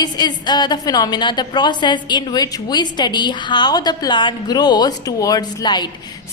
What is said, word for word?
This is uh, the phenomena, the process in which we study how the plant grows towards light.